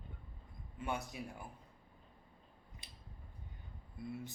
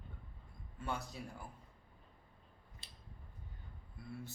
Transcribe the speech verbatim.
must, you know,